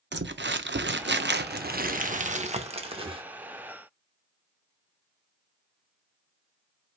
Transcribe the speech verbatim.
(no speech)